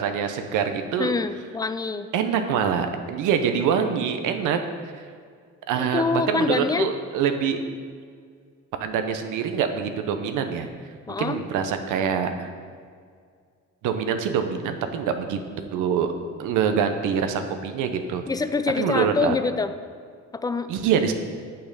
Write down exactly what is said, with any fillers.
Rasanya segar gitu, Hmm, wangi. enak malah. Iya jadi wangi, enak. Eee, Itu bahkan pandannya? menurutku lebih pandannya sendiri nggak begitu dominan ya, mungkin Heeh. berasa kayak dominan sih dominan, tapi nggak begitu ngeganti rasa kopinya gitu. Diseduh Tapi jadi menurut satu a gitu toh? Apa m iya dis